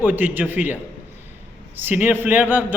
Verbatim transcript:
ঐতিহ্য ফিরা। সিনিয়র প্লেয়াররা